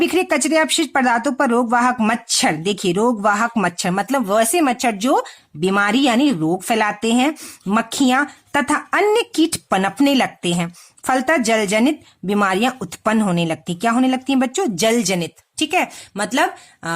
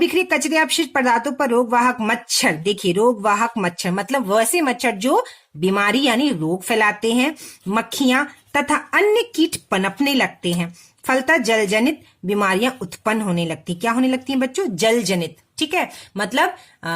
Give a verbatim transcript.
बिखरे कचरे अपशिष्ट पदार्थों पर रोग वाहक मच्छर, देखिए रोग वाहक मच्छर मतलब वैसे मच्छर जो बीमारी यानी रोग फैलाते हैं, मक्खियां तथा अन्य कीट पनपने लगते हैं, फलतः जल जनित बीमारियां उत्पन्न होने लगती। क्या होने लगती हैं बच्चों? जल जनित। ठीक है, मतलब